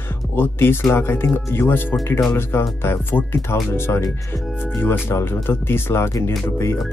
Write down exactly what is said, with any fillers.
वो तीस lakh I think US forty dollars का होता है, forty thousand sorry US dollar, मतलब तीस लाख इंडियन रुपए